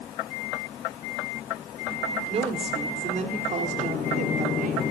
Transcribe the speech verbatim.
No one speaks, and then he calls John again by name.